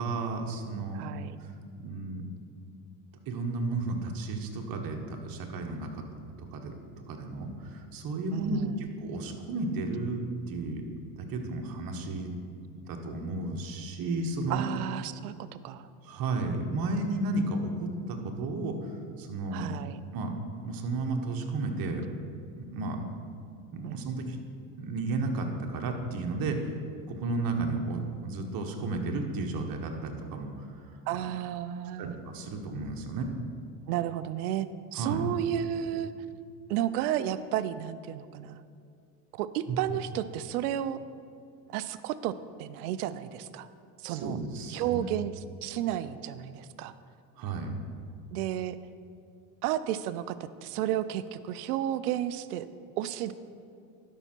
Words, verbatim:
か、その、はい。うーん、いろんなものの立ち位置とかで、た社会の中とかでとかでも、そういううものに結ん。構押し込めてるっていうだけの話だと思うし、そのああ、そういうことか。はい、前に何か起こったことを、その、はい。まあ、もうそのまま閉じ込めて、まあ、もうそん時逃げなかったからっていうので、心の中におずっと押し込めてるっていう状態だったりとかもあしたりとかあ。すると思うんですよね。なるほどね。はい。そういうのがやっぱりなんていうのかな、こう一般の人ってそれを出すことってないじゃないですか。そそうでのすよね。表現ししないじゃないですか。はい。で、アーティストの方ってそれを結局表現して押し